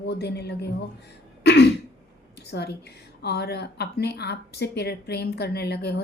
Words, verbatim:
वो देने लगे हो सॉरी और अपने आप से प्रेम करने लगे हो,